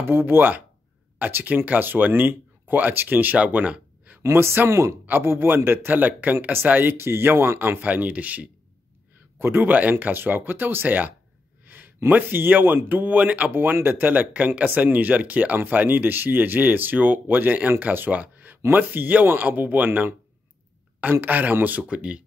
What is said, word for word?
abubuwa a cikin kasuwanni ko a cikin shaguna, musamman abubuwan da talakan ƙasa yake yawan amfani da shi. Ku duba 'yan kasuwa, ku tausaya. Mafi yawan duk wani abu wanda talakan ƙasar Nijar ke amfani da shi ya je ya siyo wajen 'yan kasuwa, mafi yawan abubuwan nan an ƙara musu kuɗi.